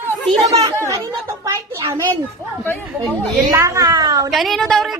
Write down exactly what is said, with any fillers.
Sino ba? Kanino tong party amin? Hindi. Langaw. Kanino daw rin?